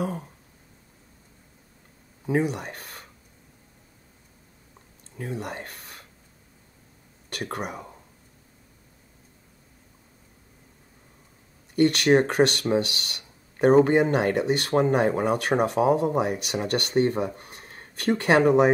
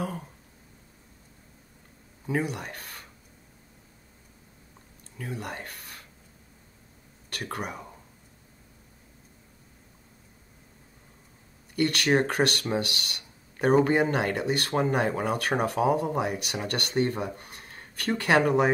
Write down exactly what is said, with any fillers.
Oh. New life. New life to grow. Each year at Christmas, there will be a night, at least one night, when I'll turn off all the lights and I'll just leave a few candlelight